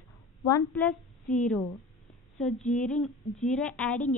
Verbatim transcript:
one plus zero. So zero, zero adding